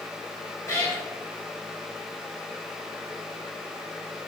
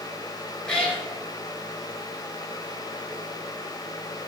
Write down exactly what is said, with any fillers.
(no speech)